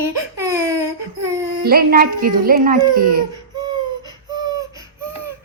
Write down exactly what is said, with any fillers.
लय नाटकी तू लय नाटकी